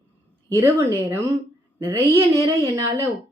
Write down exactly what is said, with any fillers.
இரவு நேரம் நிறைய நேரம் என்னால்